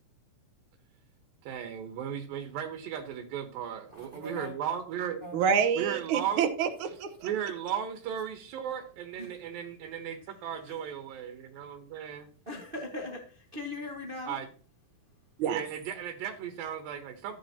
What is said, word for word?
Dang, when we, when, right when she got to the good part, we heard long, we heard, right? We heard long, we heard long story short, and then, and then, and then they took our joy away. You know what I'm saying? Can you hear me now? I, yes. And it, and it definitely sounds like, like some,